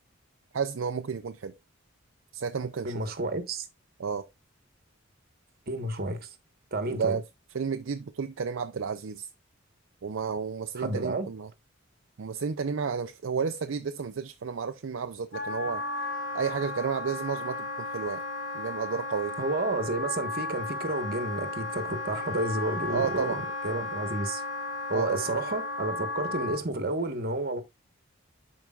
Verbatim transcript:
حاسس ان هو ممكن يكون حلو. ساعتها ممكن نشوف. المشروع اكس. اه. ايه مشروع اكس بتاع مين ده طيب؟ فيلم جديد بطولة كريم عبد العزيز ومع وممثلين حد تانيين ممكن معاه؟ معاه. ممثلين تانيين معاه، انا مش... هو لسه جديد لسه ما نزلش، فانا ما اعرفش مين معاه بالظبط، لكن هو اي حاجه لكريم عبد العزيز معظم الوقت بتكون حلوه يعني، بيعمل ادوار قويه. هو اه زي مثلا في كان في كيرة والجن، اكيد فاكره، بتاع احمد عز برضه اه طبعا. وكريم عبد العزيز. اه هو طبعا. الصراحه انا فكرت من اسمه في الاول ان هو